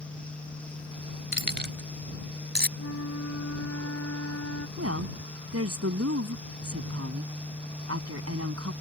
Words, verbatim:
Well, there's the Louvre, said Polly, after an uncomfortable